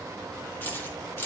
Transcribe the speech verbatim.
(no speech)